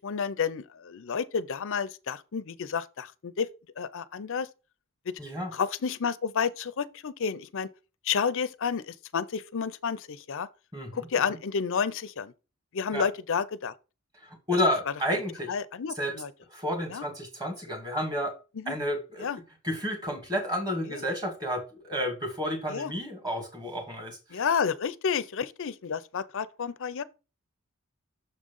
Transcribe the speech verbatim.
wundern, denn, äh, Leute damals dachten, wie gesagt, dachten dif äh, äh, anders. Mit Ja. brauchst nicht mal so weit zurückzugehen. Ich meine, schau dir's an, ist zwanzig fünfundzwanzig, ja? Guck Mhm, dir an, mhm. in den Neunzigern. Wie haben Ja. Leute da gedacht? Das das war Oder doch eigentlich total anders von selbst heute, vor den ja? Zwanzigzwanzigern. Wir haben ja Mhm. eine, Ja. äh, gefühlt komplett andere Ja. Gesellschaft gehabt, äh, bevor die Ja. Pandemie ausgebrochen ist. Ja, richtig, richtig. Und das war grad vor 'n paar Jahren.